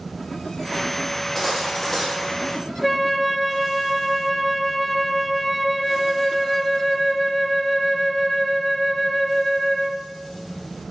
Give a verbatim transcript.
(no speech)